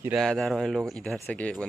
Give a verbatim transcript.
किराएदार वाले लोग इधर से गए